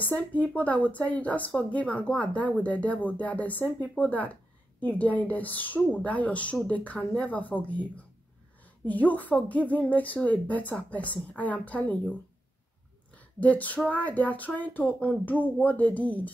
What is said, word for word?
The same people that will tell you just forgive and go and die with the devil, they are the same people that if they are in the shoe, that your shoe, they can never forgive. You forgiving makes you a better person. I am telling you. They try, they are trying to undo what they did.